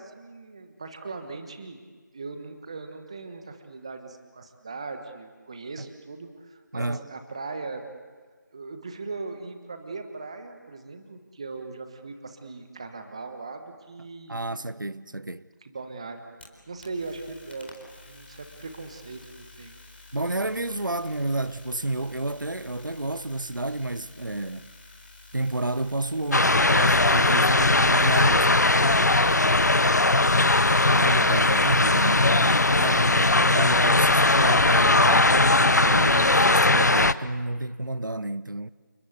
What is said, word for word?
assim, particularmente, eu nunca, eu não tenho muita afinidade assim, com a cidade, conheço tudo, mas ah. a praia, eu, eu prefiro ir para meia praia, por exemplo, que eu já fui, passei carnaval lá, do que... Ah, saquei, saquei. Que Balneário. Não sei, eu acho que é um certo preconceito que eu tenho. Balneário é meio zoado, na verdade, tipo assim, eu, eu, até, eu até gosto da cidade, mas é, temporada eu passo longe. Não tem como andar, né, então